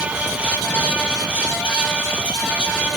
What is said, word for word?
(no speech)